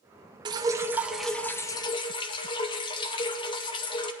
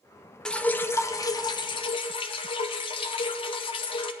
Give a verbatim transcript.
(no speech)